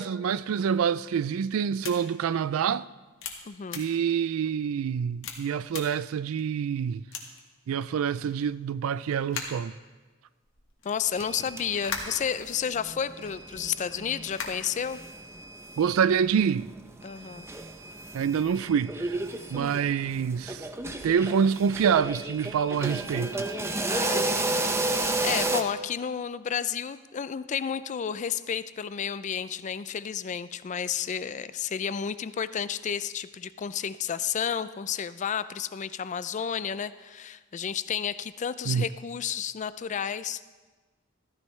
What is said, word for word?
As mais preservadas que existem são a do Canadá uhum. e, e a floresta de e a floresta de, do Parque Yellowstone. Nossa, eu não sabia. Você, você já foi para os Estados Unidos? Já conheceu? Gostaria de ir. Uhum. Ainda não fui. Mas tenho fontes confiáveis que me falam a respeito. É, bom, aqui no, no Brasil não tem muito respeito pelo meio ambiente, né? Infelizmente. Mas é, seria muito importante ter esse tipo de conscientização, conservar, principalmente a Amazônia, né? A gente tem aqui tantos hum. recursos naturais